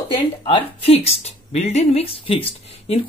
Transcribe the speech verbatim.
and are fixed, built-in means fixed. In